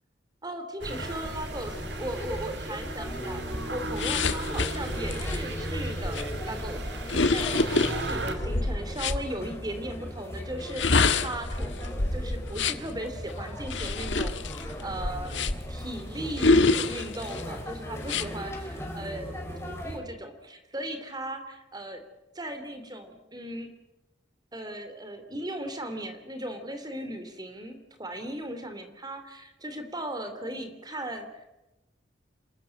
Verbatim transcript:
哦，听你说 Lagos，我我我才想起来，我朋友他好像也是去的 Lagos，但是他跟你的行程稍微有一点点不同的，就是他可能就是不是特别喜欢进行那种呃体力运动的，就是他不喜欢呃徒步这种，所以他呃在那种嗯呃呃应用上面那种类似于旅行团应用上面，它就是报了可以看